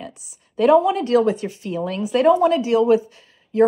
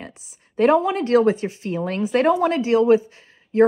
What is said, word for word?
They don't want to deal with your feelings. They don't want to deal with your